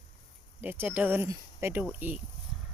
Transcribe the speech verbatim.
เดี๋ยวจะเดินไปดูอีก